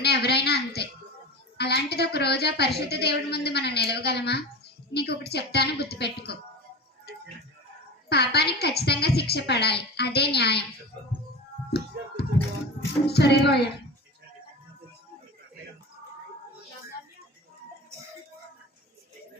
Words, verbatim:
ఎవరైనా అంతే. అలాంటిది ఒక రోజు ఆ పరిశుద్ధ దేవుడి ముందు మనం నిలవగలమా? నీకు ఒకటి చెప్తాను, గుర్తుపెట్టుకో. పాపానికి ఖచ్చితంగా శిక్ష పడాలి, అదే న్యాయం. సరే లాయర్.